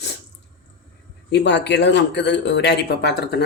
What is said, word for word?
ഈ ബാക്കിയുള്ളത് നമുക്കിത് ഒരു അരിപ്പ പാത്രത്തിന്